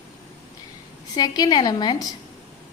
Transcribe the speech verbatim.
Second element,